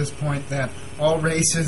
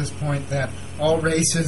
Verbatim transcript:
this point that all races